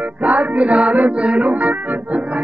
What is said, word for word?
Cause you know the